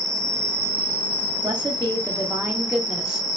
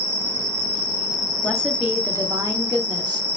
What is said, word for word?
Blessed be the divine goodness